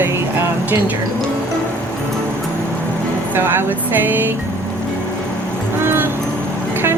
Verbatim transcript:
a um, ginger. So I would say uh, kind